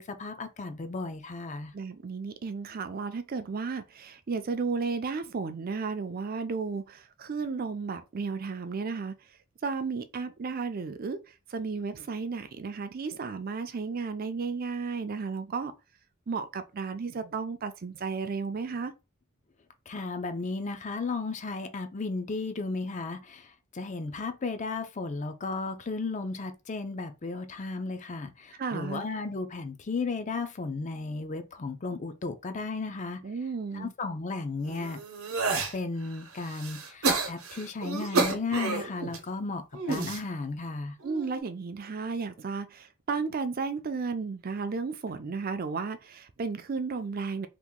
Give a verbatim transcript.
สภาพอากาศบ่อย ๆ ค่ะ แบบนี้นี่เองค่ะ แล้วถ้าเกิดว่าอยากจะดูเรดาร์ฝนนะคะ หรือว่าดูคลื่นลมแบบ real time เนี่ยนะคะ จะมีแอปนะคะ หรือจะมีเว็บไซต์ไหนนะคะที่สามารถใช้งานได้ง่าย ๆ นะคะ แล้วก็เหมาะกับร้านที่จะต้องตัดสินใจเร็วไหมคะ? ค่ะ แบบนี้นะคะลองใช้แอป Windy ดูไหมคะ จะเห็นภาพเรดาร์ฝน แล้วก็คลื่นลมชัดเจนแบบ real time เลยค่ะ ค่หรือว่าะ ดูแผนที่เรดาร์ฝนในเว็บของกรมอุตุก็ได้นะคะ อืทั้ง ม สอง แหล่งเนี่ยเป็นการ แอปที่ใช้งานได้ง่ายนะคะ แล้วก็เหมาะกับร้านอาหารค่ะ อืม แล้วอย่างงี้ถ้าอยากจะตั้งการแจ้งเตือนนะคะ เรื่องฝนนะคะ หรือว่าเป็นคลื่นลมแรงเนี่ย